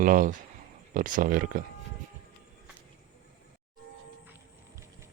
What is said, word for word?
நல்லா பெருசாகவே இருக்குது.